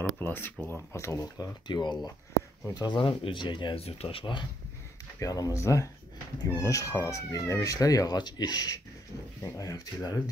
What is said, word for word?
Plastik olan patologlar, divarlar. Unitazların öz yeganə yurttaşlar. Yanımızda yumuş xanası, dinləmişlər, yağac iş. Ayak tiyləri